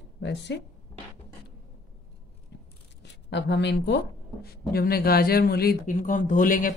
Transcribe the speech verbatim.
वैसे। अब हम इनको जो हमने गाजर मूली इनको हम धो लेंगे